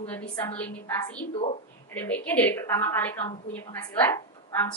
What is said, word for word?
nggak bisa melimitasi itu, ada baiknya dari pertama kali kamu punya penghasilan langsung